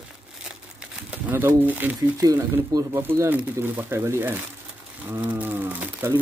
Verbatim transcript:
Mana tahu in future nak kena post apa-apa kan, kita boleh pakai balik kan. Ha, selalu